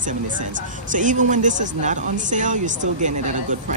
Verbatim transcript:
seventy cents. So even when this is not on sale, you're still getting it at a good price.